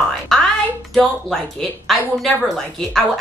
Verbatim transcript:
I don't like it. I will never like it. I will